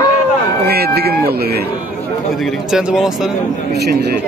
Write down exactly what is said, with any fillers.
on yedi gün oldu. on yedi gün. Üçüncü balasları? Üçüncü.